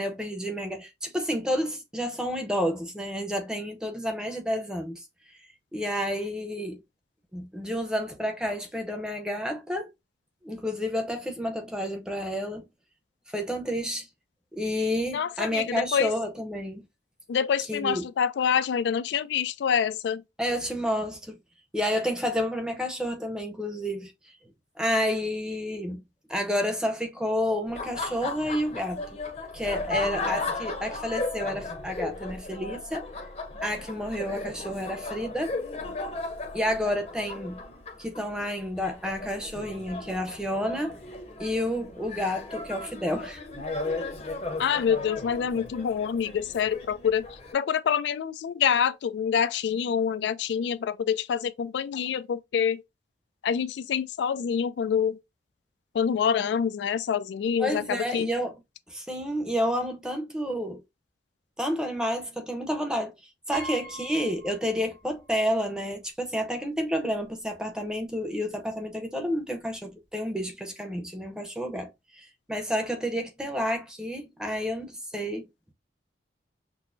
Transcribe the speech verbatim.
Eu perdi minha... ga- Tipo assim, todos já são idosos, né? Já tem todos há mais de dez anos. E aí, de uns anos pra cá, a gente perdeu minha gata. Inclusive, eu até fiz uma tatuagem pra ela. Foi tão triste. E Nossa, a minha amiga, depois, cachorra também, depois tu me mostra que a tatuagem, eu ainda não tinha visto essa. aí eu te mostro. E aí eu tenho que fazer uma pra minha cachorra também, inclusive. Aí agora só ficou uma cachorra e o gato. Que é- era as que, a que faleceu era a gata, né? Felícia. A que morreu, a cachorra, era a Frida. E agora tem que estão lá ainda a cachorrinha, que é a Fiona, e o, o gato, que é o Fidel. Ai, meu Deus, mas é muito bom, amiga, sério, procura, procura pelo menos um gato, um gatinho ou uma gatinha para poder te fazer companhia, porque a gente se sente sozinho quando, quando moramos, né, sozinhos, Pois acaba é, e que eu, sim, e eu amo tanto, tanto animais que eu tenho muita vontade. Só que aqui eu teria que pôr tela, né? Tipo assim, até que não tem problema por ser apartamento, e os apartamentos aqui todo mundo tem um cachorro, tem um bicho praticamente, né? Um cachorro ou gato. Mas só que eu teria que ter lá aqui, aí eu não sei.